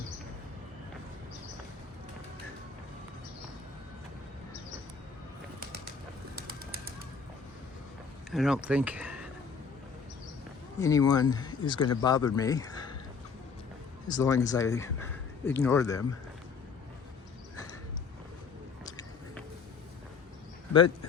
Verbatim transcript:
I don't think anyone is going to bother me as long as I ignore them. But